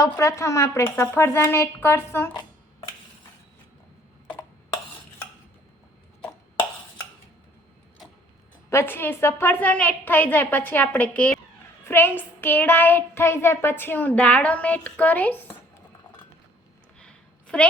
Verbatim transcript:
સૌપ્રથમ આપણે સફરજન એડ કરશું. પછી સફરજન એડ થઈ જાય પછી આપણે કે ફ્રેન્ડ્સ કેળા એડ થઈ જાય પછી હું દાડમ એડ કરીશ. ફ્રેન્ડ